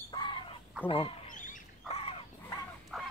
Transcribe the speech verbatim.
Come on.